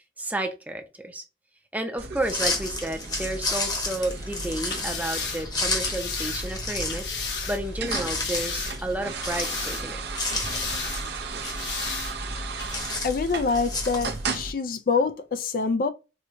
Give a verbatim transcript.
side characters. And of course, like we said, there's also debate about the commercialization of her image, but in general, there's a lot of pride taken it. I really like that she's both a symbol